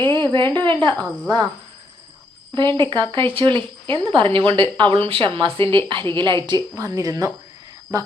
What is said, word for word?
ഏയ് വേണ്ട വേണ്ട അല്ലാ വേണ്ടക്ക കഴിച്ചോളി എന്ന് പറഞ്ഞുകൊണ്ട് അവളും ഷമ്മാസിൻ്റെ അരികിലായിട്ട് വന്നിരുന്നു.